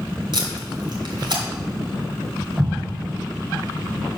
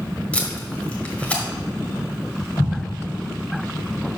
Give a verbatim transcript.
(no speech)